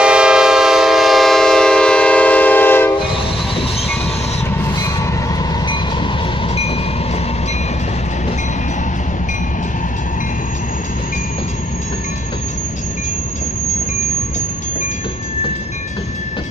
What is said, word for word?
(no speech)